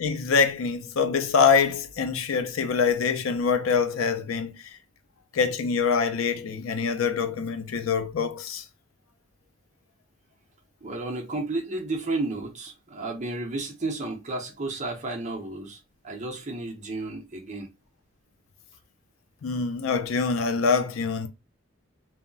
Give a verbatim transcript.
Exactly. So, besides ancient civilization, what else has been catching your eye lately? Any other documentaries or books? Well, on a completely different note, I've been revisiting some classical sci fi novels. I just finished Dune again. Hmm. Oh, Dune. I love Dune.